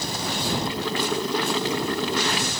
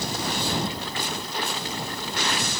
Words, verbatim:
(no speech)